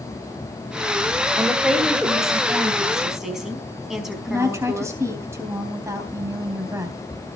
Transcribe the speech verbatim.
I'm afraid you've been misinformed, Mister Stacy, answered Colonel McClure. Do not try to speak too long without renewing your breath.